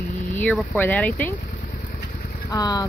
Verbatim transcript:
year before that, I think. Um,